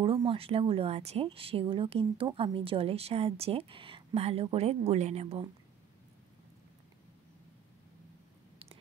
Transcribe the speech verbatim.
গুঁড়ো মশলাগুলো আছে সেগুলো কিন্তু আমি জলের সাহায্যে ভালো করে গুলে নেব।